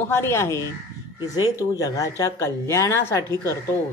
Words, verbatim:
मोहारी आहे की जे तू जगाच्या कल्याणासाठी करतोस.